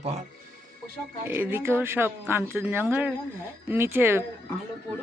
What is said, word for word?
এদিকেও সব কাঞ্চনজঙ্ঘার নিচে